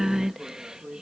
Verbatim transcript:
(no speech)